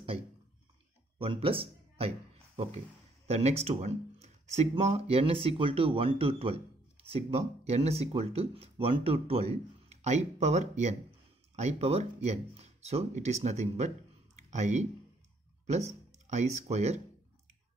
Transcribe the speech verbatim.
I. one plus I. Okay. The next one, sigma n is equal to one to twelve. Sigma n is equal to one to twelve. I power n. I power n. So it is nothing but I plus I square